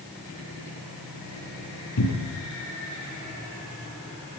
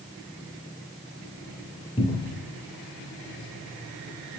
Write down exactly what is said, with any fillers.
(no speech)